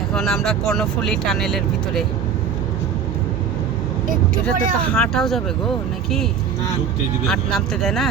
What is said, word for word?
এখন আমরা কর্ণফুলী টানেলের ভিতরে। এটা তো হাঁটাও যাবে গো নাকি? হাঁট নামতে দেয় না?